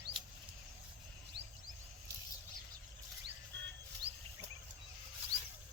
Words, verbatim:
(no speech)